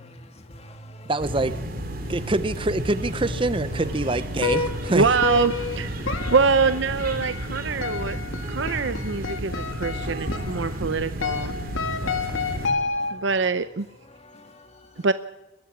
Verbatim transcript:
That was like, it could be it could be Christian or it could be like gay. Well, well, no, like Connor, what Connor's music isn't Christian; it's more political. But it, but.